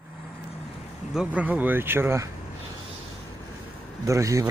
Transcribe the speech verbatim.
Доброго вечора, дорогі